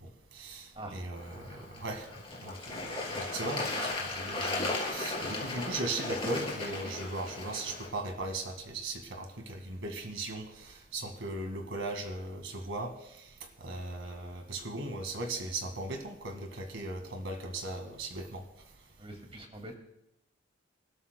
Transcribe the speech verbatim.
Bon. Ah. Et euh, ouais. C'est bon. Du coup, j'ai acheté de la colle et je vais, voir, je vais voir si je peux pas réparer ça. Essayer de faire un truc avec une belle finition sans que le collage euh, se voit. Euh, parce que bon, c'est vrai que c'est un peu embêtant quoi, de claquer euh, trente balles comme ça, si bêtement. Mais c'est plus embêtant.